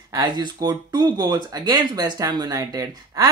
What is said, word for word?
as he scored two goals against West Ham United at